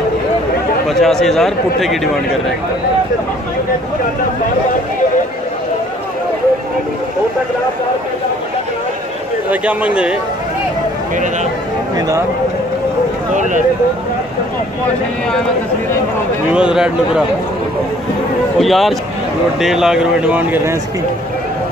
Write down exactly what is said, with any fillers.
पचासी हज़ार पुट्ठे की डिमांड कर रहे हैं। क्या मांगते हैं? रेड लुकरा वो यार डेढ़ लाख रुपए डिमांड कर रहे हैं इसकी।